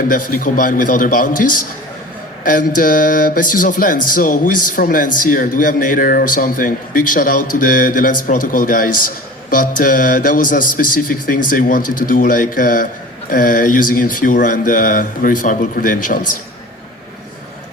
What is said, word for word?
and definitely combined with other bounties. And uh, best use of Lens. So who is from Lens here? Do we have Nader or something? Big shout out to the, the Lens protocol guys. But uh, that was a specific things they wanted to do, like uh, uh, using Infura and uh, verifiable credentials.